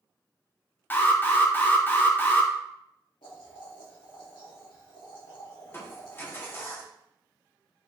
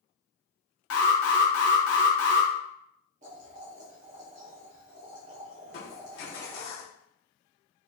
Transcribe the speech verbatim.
(no speech)